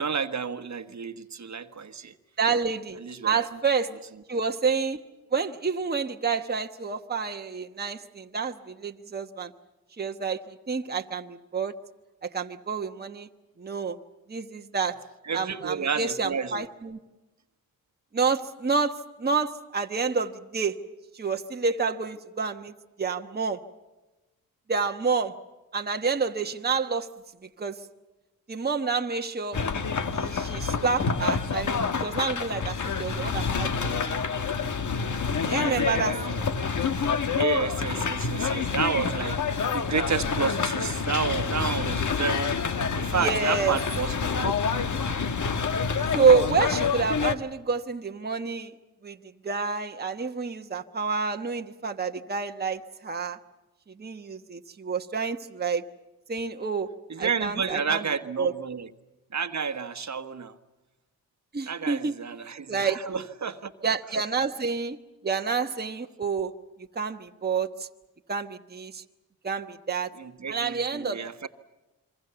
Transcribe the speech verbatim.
don't like that one, like the lady too. Likewise, yeah. That At lady, least we're at first, something. she was saying when even when the guy tried to offer her a, a nice thing, that's the lady's husband. She was like, "You think I can be bought? I can be bought with money? No, this is that. I'm I'm Everybody has a against you. I'm price. fighting." Not not not at the end of the day, she was still later going to go and meet their mom their mom, and at the end of the day she now lost it because the mom now made sure she slapped her, like it was not even like as if there was another argument. Do you remember that scene? Yes, yes, yes, yes, yes. That was like the greatest plot twist. That was that one was very. In fact, that part Yes. was So where she could have actually gotten the money with the guy and even used her power, knowing the fact that the guy likes her, she didn't use it. She was trying to like saying, "Oh, Is I there can't, anybody I that that can't guy did not afford." even like? That guy that shower now. That guy is an is Like you're, you're not saying you're not saying, "Oh, you can't be bought, you can't be this, you can't be that," and at the end integrity. of Yeah,